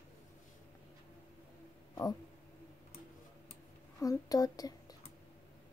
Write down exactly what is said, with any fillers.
あ、本当って。